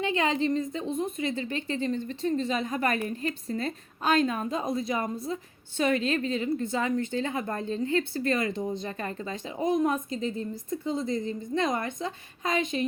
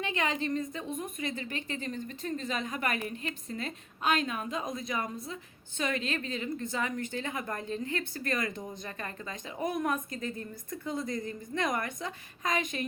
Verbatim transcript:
geldiğimizde uzun süredir beklediğimiz bütün güzel haberlerin hepsini aynı anda alacağımızı söyleyebilirim. Güzel müjdeli haberlerin hepsi bir arada olacak arkadaşlar. Olmaz ki dediğimiz, tıkalı dediğimiz ne varsa her şeyin